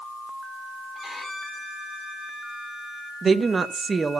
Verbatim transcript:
They do not see a lot.